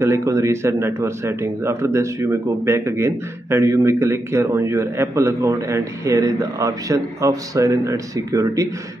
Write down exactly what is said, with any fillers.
click on reset network settings. After this, you may go back again and you may click here on your Apple account, and here is the option of sign in and security.